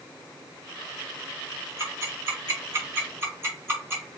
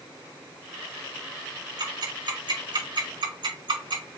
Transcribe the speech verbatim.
(no speech)